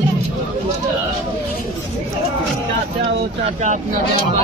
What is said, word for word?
चाचा वो चाचा अपना